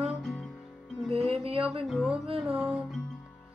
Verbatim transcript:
Baby, I'll be moving on.